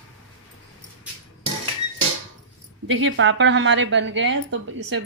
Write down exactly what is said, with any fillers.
देखिए पापड़ हमारे बन गए हैं, तो इसे